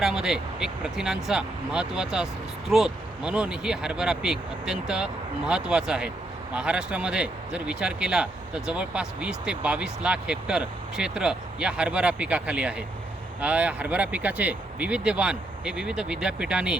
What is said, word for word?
मध्ये एक प्रथिनांचा महत्त्वाचा स्रोत म्हणून ही हरभरा पीक अत्यंत महत्त्वाचं आहे। महाराष्ट्रामध्ये जर विचार केला तर जवळपास वीस ते बावीस लाख हेक्टर क्षेत्र या हरभरा पिकाखाली आहे। हरभरा पिकाचे विविधवान हे विविध विद्यापीठांनी